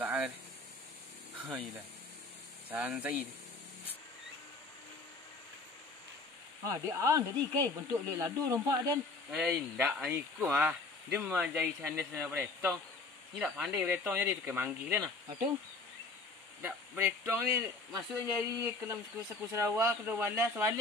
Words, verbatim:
Bạn hơi là sang dây đi. À, dia ang tadi kai bentuk lek ladu nampak Dan. Eh, ndak ni kuah. Dia menjadi candas beretong. Ni tak pandai beretong jadi tukar manggil lah nah. Atu? Dak beretong ni masuk jadi ke dalam suku Sarawak, ke Dawala, Sewali.